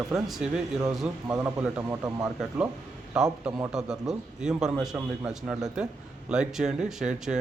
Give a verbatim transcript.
Friends, ఇవి ఈరోజు Madanapalle tomato మార్కెట్లో టాప్ టమోటా ధరలు. ఈ ఇన్ఫర్మేషన్ మీకు నచ్చినట్లయితే లైక్ చేయండి, షేర్ చేయండి.